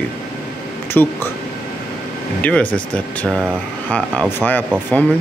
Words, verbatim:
took devices that uh, have higher performance